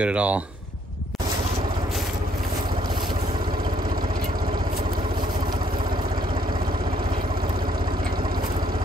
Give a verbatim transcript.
good at all.